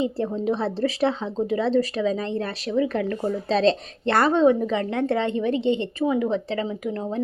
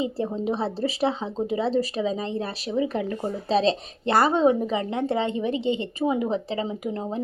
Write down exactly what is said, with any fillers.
ರೀತಿಯ ಒಂದು ಅದೃಷ್ಟ ಹಾಗೂ ದುರಾದೃಷ್ಟವನ್ನು ಈ ರಾಶಿಯವರು ಕಂಡುಕೊಳ್ಳುತ್ತಾರೆ. ಯಾವ ಒಂದು ಗಂಡಂತರ ಇವರಿಗೆ ಹೆಚ್ಚು ಒಂದು ಒತ್ತಡ ಮತ್ತು ನೋವನ್ನು